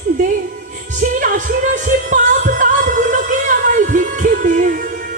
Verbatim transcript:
দে সেই রাশি রাশি পাপ তাপ গুলোকে আমায় ভিক্ষে দে।